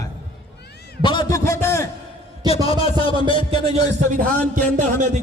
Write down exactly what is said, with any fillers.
बड़ा दुख होता है कि बाबा साहब अंबेडकर ने जो इस संविधान के अंदर हमें